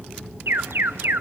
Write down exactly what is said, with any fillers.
(no speech)